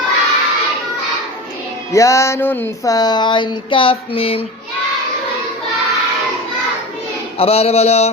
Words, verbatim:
Ya nun fa ain kaf mim. আবার বলো